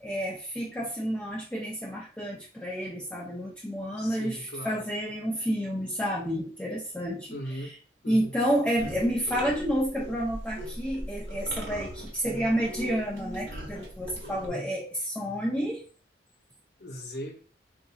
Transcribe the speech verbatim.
é, fica assim uma experiência marcante para eles, sabe? No último ano Sim, eles claro. fazerem um filme, sabe? Interessante. Uhum. Então, é, é, me fala de novo, que é para anotar aqui, é, essa daí, que seria a mediana, né? Que pelo que você falou, é Sony... Z